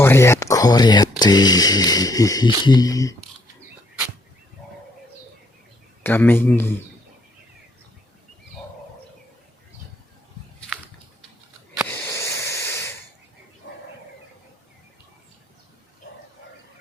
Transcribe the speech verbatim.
Koret, koret. Kambing.